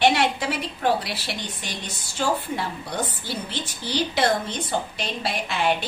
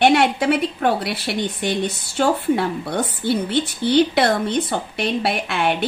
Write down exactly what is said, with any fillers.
An arithmetic progression is a list of numbers in which each term is obtained by adding